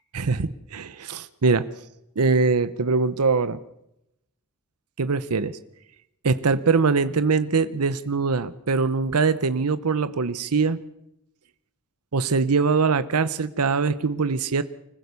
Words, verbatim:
Mira, eh, te pregunto ahora, ¿qué prefieres? ¿Estar permanentemente desnuda, pero nunca detenido por la policía? ¿O ser llevado a la cárcel cada vez que un policía